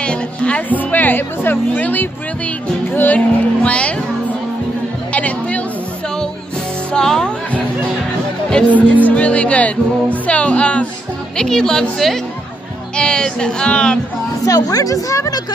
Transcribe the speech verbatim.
And I swear, it was a really, really good blend. And it feels so soft. It's, it's really good. So, um, Nikki loves it. And um, so we're just having a good